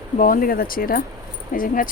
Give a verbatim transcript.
బాగుంది కదా చీర నిజంగా.